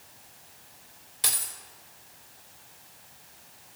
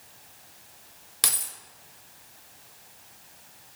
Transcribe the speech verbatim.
(no speech)